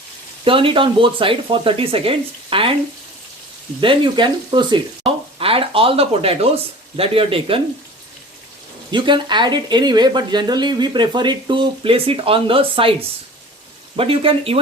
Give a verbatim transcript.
Turn it on both sides for thirty seconds and then you can proceed. Now add all the potatoes that you have taken. You can add it anyway, but generally we prefer it to place it on the sides. But you can even